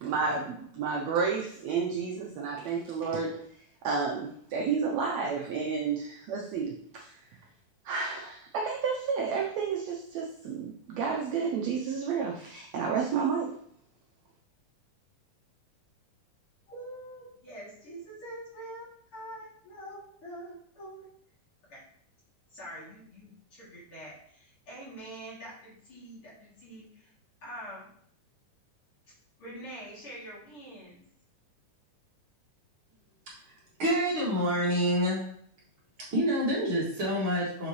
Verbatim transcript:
my my grace in Jesus, and I thank the Lord um, that He's alive. And let's see, I think that's it. Everything is just, just God is good and Jesus is real. And I rest my mic. Yes, Jesus is real. I love the Lord. Okay, sorry, you, you triggered that. Amen, Doctor T, Doctor T. Um, Renee, share your wins. Good morning. You know, there's just so much